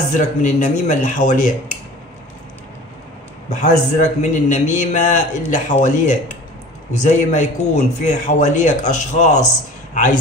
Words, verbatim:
بحذرك من النميمة اللي حواليك، بحذرك من النميمة اللي حواليك، وزي ما يكون في حواليك اشخاص عايزين